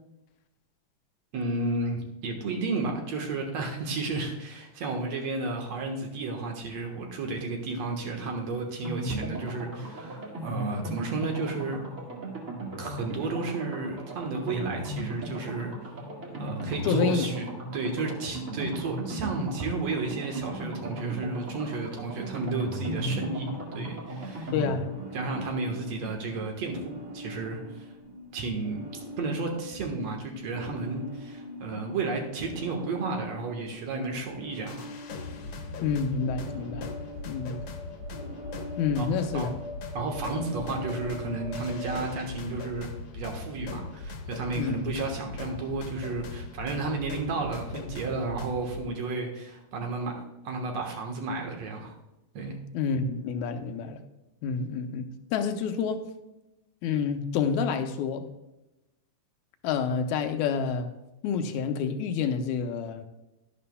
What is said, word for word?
嗯，也不一定吧，就是其实像我们这边的华人子弟的话，其实我住的这个地方，其实他们都挺有钱的，就是呃，怎么说呢，就是很多都是他们的未来，其实就是呃，可以做生意。做学，对，就是其对做像其实我有一些小学的同学，甚至说中学的同学，他们都有自己的生意，对，对呀、加上他们有自己的这个店铺，其实挺不能说羡慕嘛，就觉得他们呃未来其实挺有规划的，然后也学到一门手艺这样。嗯，明白明白。嗯嗯，那是的。然后然后房子的话，就是可能他们家家庭就是比较富裕嘛，就他们也可能不需要想这么多，就是反正他们年龄到了，婚结了，然后父母就会帮他们买，帮他们把房子买了这样。对，嗯，明白了明白了。嗯嗯嗯，但是就是说，嗯，总的来说，呃，在一个目前可以预见的这个